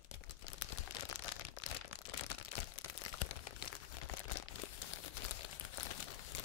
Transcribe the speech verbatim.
(no speech)